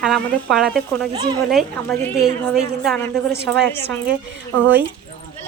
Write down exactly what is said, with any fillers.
আর আমাদের পাড়াতে কোনো কিছু হলেই আমরা কিন্তু এইভাবেই কিন্তু আনন্দ করে সবাই একসঙ্গে হই।